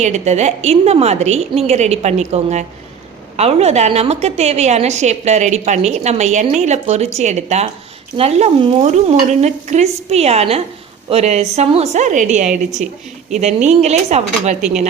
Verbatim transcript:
எடுத்ததை இந்த மாதிரி நீங்கள் ரெடி பண்ணிக்கோங்க. அவ்வளோதான். நமக்கு தேவையான ஷேப்பில் ரெடி பண்ணி நம்ம எண்ணெயில் பொரித்து எடுத்தால் நல்லா மொறு மொறுன்னு கிறிஸ்பியான ஒரு சமோசா ரெடி ஆகிடுச்சு. இதை நீங்களே சாப்பிட்டு பார்த்தீங்கன்னா